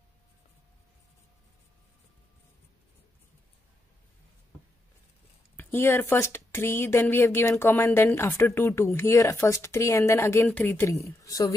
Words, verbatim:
Here first three, then we have given comma, and then after two two. Here first three and then again three three. So we